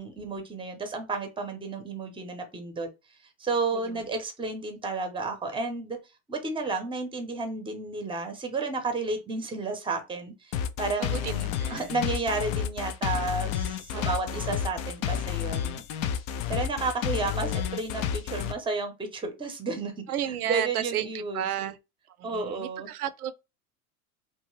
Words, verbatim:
emoji na yun ta's ang pangit pa man din nung emoji na napindot. So, Ayun. nag-explain din talaga ako and buti na lang naintindihan din nila, siguro naka-relate din sila sa'kin. Parang Mabuti nangyayari din yata sa bawat isa sa'tin kasi yun. Pero nakakahiya kasi pre ng picture, masayang picture ta's gano'n, Ayun nga, gano'n ta's yung thank you pa. emoji. Mm, may Oo. pagkakataon